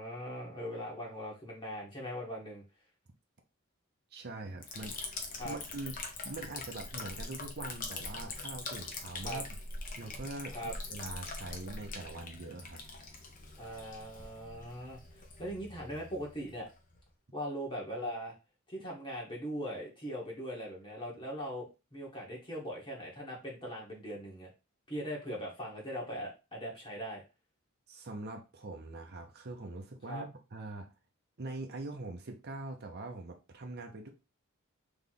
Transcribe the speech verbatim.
เออเวลาวันของเราคือมันนานใช่ไหมวันวันหนึ่งใช่ครับมันมันมันอาจจะแบบเหมือนกันทุกๆวันแต่ว่าถ้าเราตื่นเช้ามากเราก็เวลาใช้ในแต่ละวันเยอะครับอ่าแล้วอย่างนี้ถามได้ไหมปกติเนี่ยวาโลแบบเวลาที่ทำงานไปด้วยเที่ยวไปด้วยอะไรแบบนี้เราแล้วเรามีโอกาสได้เที่ยวบ่อยแค่ไหนถ้านับเป็นตารางเป็นเดือนหนึ่งเนี่ยพี่จะได้เผื่อแบบฟังแล้วจะได้เอาไปอะแดปใช้ได้สำหรับผมนะครับคือผมรู้สึกคว่ารับเอ่อในอายุของผมสิบเก้าแต่ว่าผมแบบทำงานไปด้วย